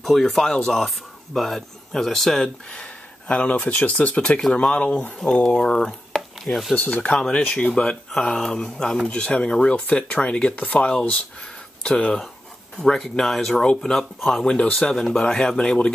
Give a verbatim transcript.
pull your files off. But as I said, I don't know if it's just this particular model or you know, if this is a common issue, but um, I'm just having a real fit trying to get the files to recognize or open up on Windows seven, but I have been able to get